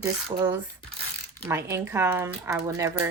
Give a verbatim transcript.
disclose my income. I will never